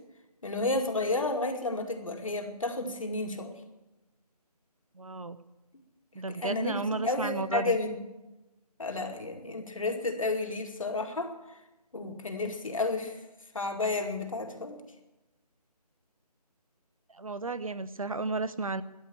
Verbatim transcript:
من وهي صغيرة لغاية لمّا تكبر، هي بتاخد سنين شغل. واو! ده أنا بجد أنا أول مرّة نِفْسي أسمع أوي في الموضوع ده. حاجة من لأ يعني interested أوي ليه بصراحة، وكان نِفْسي أوي في عباية من بتاعتهم دي. موضوع جامد الصراحة، أول مرّة أسمع عنه.